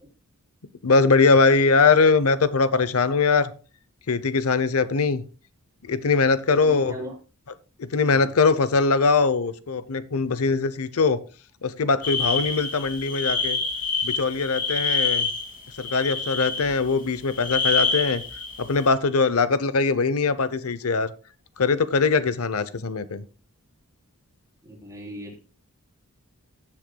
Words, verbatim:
बस बढ़िया भाई यार। मैं तो थोड़ा परेशान हूँ यार, खेती किसानी से अपनी। इतनी मेहनत करो, क्यों, क्या हुआ? इतनी मेहनत करो, फसल लगाओ, उसको अपने खून पसीने से सींचो। उसके बाद कोई भाव नहीं मिलता मंडी में जाके। बिचौलिए रहते हैं, सरकारी अफसर रहते हैं, वो बीच में पैसा खा जाते हैं। अपने पास तो जो लागत लगाई है वही नहीं आ पाती सही से यार। तो करे तो करे क्या किसान आज के समय पे। भाई ये